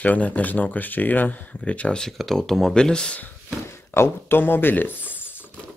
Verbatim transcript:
Jau net nežinau, kas čia yra. Greičiausiai, kad automobilis. Automobilis.